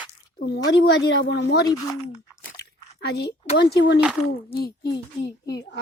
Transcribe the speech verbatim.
तू मोरी बुआजी रावण मोरी बू आजी दोनची बोनी तू ई ई ई ई